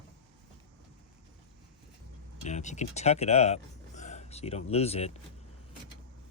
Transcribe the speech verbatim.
Now if you can tuck it up so you don't lose it,